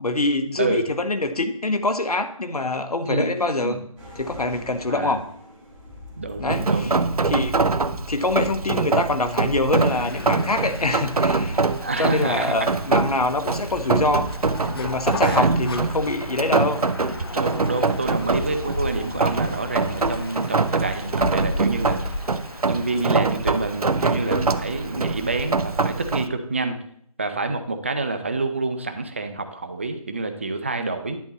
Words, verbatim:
Bởi vì dự bị Ừ. thì vẫn lên được chính nếu như có dự án, nhưng mà ông phải đợi đến Ừm. bao giờ? Thì có phải là mình cần chủ động À. không? Đúng. Đấy, thì thì công nghệ thông tin người ta còn đào thải nhiều hơn là những mảng khác ấy. Cho nên là mảng nào nó cũng sẽ có rủi ro. Mình mà sẵn sàng học thì mình không bị gì đấy đâu. Đúng, đúng, tôi đồng ý với quan điểm của ông là rõ ràng trong trong cái đại chúng đây là kiểu như là nhân viên đi làm những tuyển mình kiểu như là phải nhạy bén, phải thích nghi cực nhanh và phải một một cái nữa là phải luôn luôn sẵn sàng học hỏi, kiểu như là chịu thay đổi